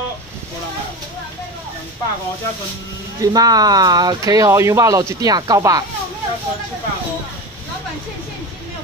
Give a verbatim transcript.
百五才剩。今嘛起互羊肉路一鼎九百。